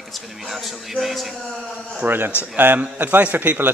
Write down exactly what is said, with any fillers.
It's going to be absolutely amazing. Brilliant. Yeah. Um, advice for people